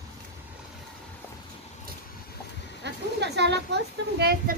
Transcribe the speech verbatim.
Aku nggak salah kostum guys.